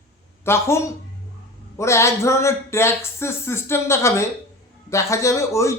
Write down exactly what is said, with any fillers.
তখন ওরা এক ধরনের ট্যাক্সের সিস্টেম দেখাবে, দেখা যাবে ওই